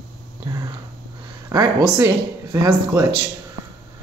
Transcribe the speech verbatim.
Alright, we'll see if it has the glitch.